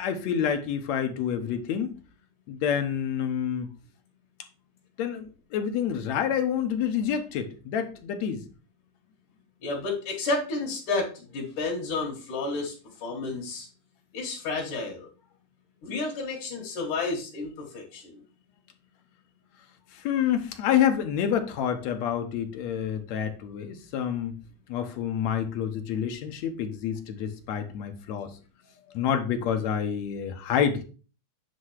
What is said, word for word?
I feel like if I do everything, then um, then everything right, I won't be rejected. That that is. Yeah, but acceptance that depends on flawless performance is fragile. Real connection survives imperfection. Hmm, I have never thought about it uh, that way. Some of my closest relationship exist despite my flaws, not because I uh, hide.